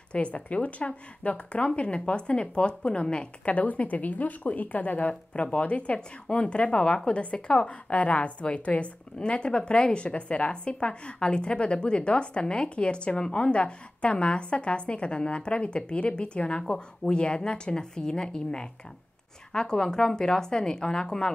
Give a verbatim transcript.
to jest da ključa, dok krompir ne postane potpuno mek. Kada uzmete viljušku i kada ga probodite, on treba ovako da se kao razdvoji, to jest ne treba previše da se rasipa, ali treba da bude dosta mek jer će vam onda ta masa kasnije kada napravite pire biti onako ujednačena, fina i meka. Ako vam krompir ostane onako malo